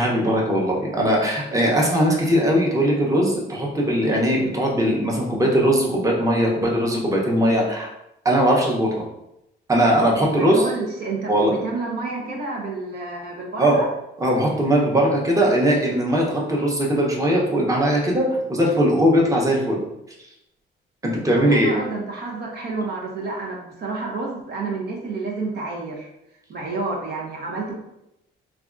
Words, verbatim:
البركة والله. أنا آآ أسمع ناس كتير أوي تقول لِك الرز تحُط بال يعني هي بتقعد بال مثلًا كوباية الرز، كوباية مَيّة، كوباية الرز، كوبايتين مَيّة، أنا ما باعرفش أضبطها. أنا أنا باحُط الرز خالص، أنت والله بتملى المَيّة كده بال بالبركة؟ آه، آه باحُط المَيّة بالبركة كده إن هي إن المَيّة تغطي الرز كده بشوية فوق المعلقة كده وزي الفل، وهو بيطلع زي الفل. أنتِ بتعملي إيه؟ آه، ده أنت حظك حلو مع الرز، لأ أنا بصراحة الرز أنا من الناس اللي لازم تعاير، معيار، يعني عملت